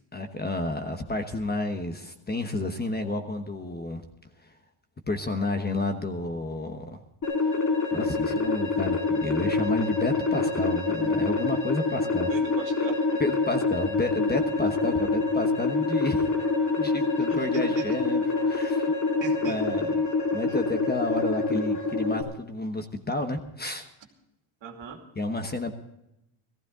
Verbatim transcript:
A- a- as partes mais tensas, assim, né? Igual quando o, o personagem lá do. Nossa, esqueci o nome do cara. Eu ia chamar ele de Beto Pascal. É alguma coisa Pascal. Pedro Pascal. Pedro Pascal. Be- Beto Pascal, que é o Beto Pascal, nome de, de cantor de axé, né? Mas, mas tem até aquela hora lá que ele, que ele mata todo mundo no hospital, né? Aham. E é uma cena